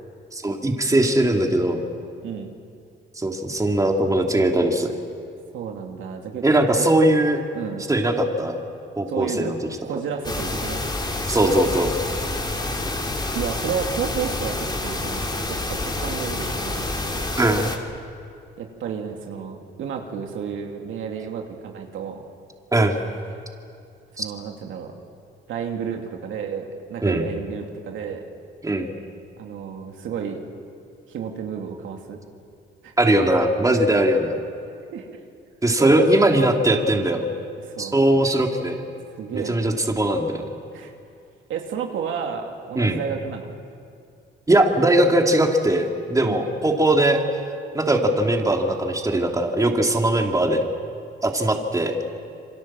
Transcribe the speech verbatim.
そう、育成してるんだけど、うん。そうそう、そんな友達がいたりする。そうなんだ。だけど、え、なんかそういううん。人いなかった高校生のそういうのを時とか。こじらせてくる人。そうそうそう。いや、それは高校生は特に考えるべきだと思う。うん。やっぱり、その、うまく、そういう恋愛でうまくいかないと、うん。その、なんて言うんだろう。ライン グループとかで、仲いい ライン グうん。ループとかで、うん。あの、すごい、ひも手ムーブをかます。あるよな。マジであるよな。で、それを今になってやってんだよ。超面そ白くて。う、すげめちゃめちゃツえ。ボなんだよ。え、その子は同じ大学うん。なの？いや、大学が違くて、でも、高校で仲良かったメンバーの中の一人だから、よくそのメンバーで集まって、